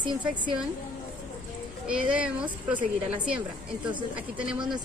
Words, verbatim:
desinfección, eh, debemos proseguir a la siembra. Entonces aquí tenemos nuestro